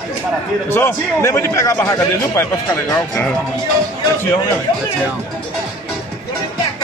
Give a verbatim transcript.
Só lembra de pegar a barraca dele, viu, pai? Pra ficar legal. É. É fião, né, velho? É fião.